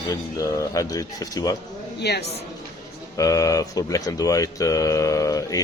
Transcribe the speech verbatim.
one fifty-one. Yes. Uh, for black and white, uh,